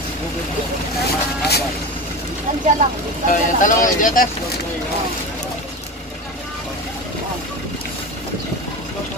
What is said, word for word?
Nandiyan lang. Talong ulit dito.